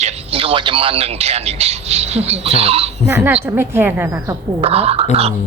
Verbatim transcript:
เจ็ดก็ว่าจะมาหนึ่งแทนอีกน่าน่าจะไม่แทนนะครับปู่เนาะ